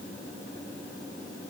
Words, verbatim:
(no speech)